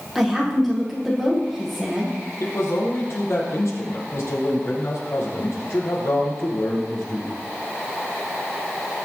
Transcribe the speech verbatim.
I happened to look at the boat, he said. It was only to that instant that Mister Lincoln, as president, should have gone to learn his duty.